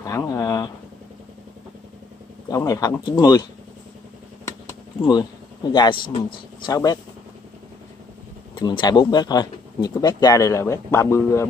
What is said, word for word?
khoảng uh, cái ống này khoảng chín mươi chín mươi, nó ra sáu bét thì mình xài bốn bét thôi. Những cái bét ra đây là bét ba mươi